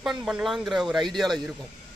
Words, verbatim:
பண்ணலாங்கிற ஒரு ஐடியாவில் இருக்கும்.